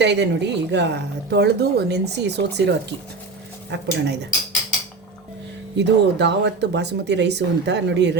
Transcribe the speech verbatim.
ಇದೆ ನೋಡಿ. ಈಗ ತೊಳೆದು ನೆನೆಸಿ ಸೋದಿಸಿರೋ ಅಕ್ಕಿ ಹಾಕ್ಬಿಡೋಣ. ಇದು ಇದು ದಾವತ್ ಬಾಸುಮತಿ ರೈಸು ಅಂತ ನೋಡಿ.